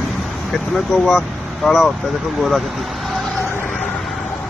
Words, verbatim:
कितना कौवा काला होता है, देखो गोरा कितना।